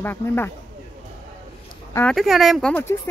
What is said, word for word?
bạc nguyên bản. À, tiếp theo đây em có một chiếc xe